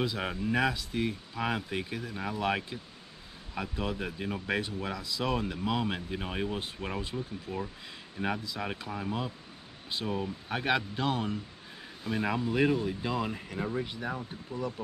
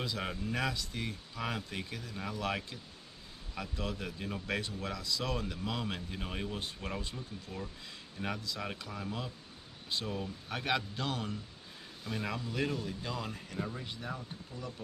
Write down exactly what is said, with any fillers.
It was a nasty pine thicket, and I like it. I thought that, you know, based on what I saw in the moment, you know, it was what I was looking for, and I decided to climb up. So I got done. I mean, I'm literally done, and I reached down to pull up a